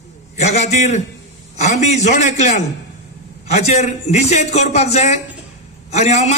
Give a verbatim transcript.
ह्या खातीर आमी जण एकल्यान हाचेर निशेध करपाक जाय आनी